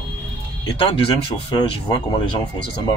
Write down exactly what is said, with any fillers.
Étant deuxième chauffeur, je vois comment les gens font ça. Ça m'a